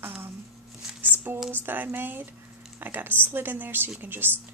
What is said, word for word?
um, spools that I made. I got a slit in there so you can just